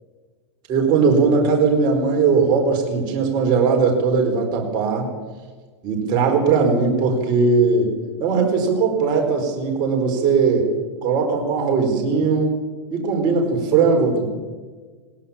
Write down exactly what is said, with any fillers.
Eu, quando eu vou na casa da minha mãe, eu roubo as quentinhas congeladas todas de vatapá e trago para mim, porque é uma refeição completa, assim, quando você coloca com arrozinho e combina com frango,